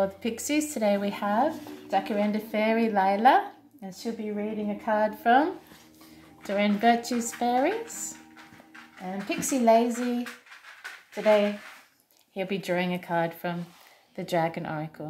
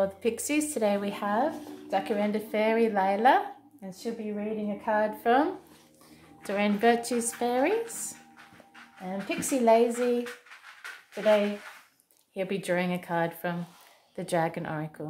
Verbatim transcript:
For the Pixies, today we have Jacaranda Fairy Layla, and she'll be reading a card from Doreen Virtue's Fairies. And Pixie Lazy, today he'll be drawing a card from the Dragon Oracle.